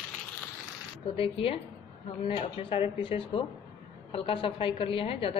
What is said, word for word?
तो देखिए हमने अपने सारे पीसेस को हल्का सा फ्राई कर लिया है, ज़्यादा